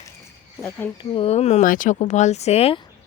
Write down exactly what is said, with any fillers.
ଦେଖନ୍ତୁ ମୋ ମାଛକୁ ଭଲସେ